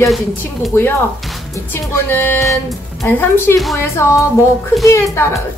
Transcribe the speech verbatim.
알려진 친구고요. 이 친구는 한 삼십오에서 뭐 크기에 따라